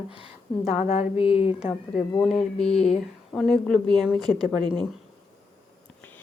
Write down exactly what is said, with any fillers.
দাদার বিয়ে, তারপরে বোনের বিয়ে, অনেকগুলো বিয়ে আমি খেতে পারিনি।